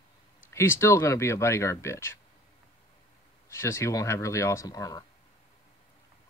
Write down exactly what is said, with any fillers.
he's still going to be a bodyguard bitch. It's just he won't have really awesome armor.